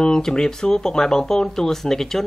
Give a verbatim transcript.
chìm riệp su bọc mài bằng pôn tu sân cái chốn